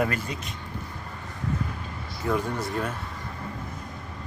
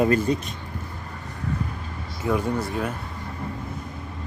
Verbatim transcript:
bildik. Gördüğünüz gibi